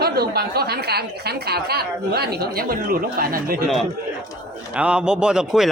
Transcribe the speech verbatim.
เขาโดนบังเขาหันขาหันขาพลาดหรือว่านี่เขายังบรรลุลงป่านั่นเลยเอาบ่บ่ต้องคุย